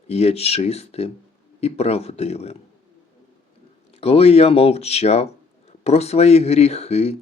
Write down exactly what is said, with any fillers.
є чистим і правдивим. Коли я мовчав про свої гріхи,